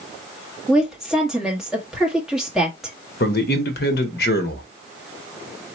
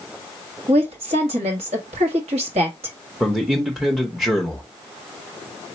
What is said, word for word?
With sentiments of perfect respect. From the Independent Journal.